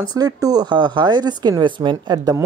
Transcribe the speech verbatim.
translate to a high risk investment at the